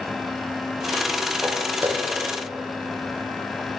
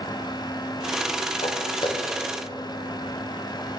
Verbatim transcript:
(no speech)